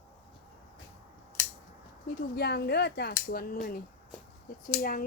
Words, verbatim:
มีทุกอย่างเด้อจ้ะสวนมื้อนี่เฮ็ดซุอย่าง